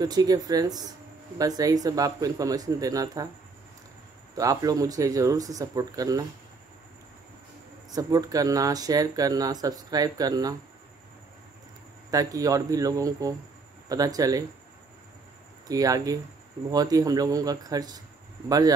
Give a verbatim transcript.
तो ठीक है फ्रेंड्स, बस यही सब आपको इन्फॉर्मेशन देना था। तो आप लोग मुझे ज़रूर से सपोर्ट करना सपोर्ट करना शेयर करना, सब्सक्राइब करना, ताकि और भी लोगों को पता चले कि आगे बहुत ही हम लोगों का खर्च बढ़ जाता